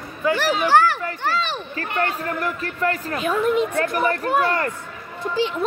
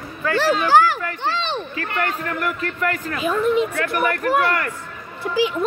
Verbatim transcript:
Face him, Luke. Keep facing. Keep facing him, Luke. Keep facing him. He only needs Grab the legs and drive. To beat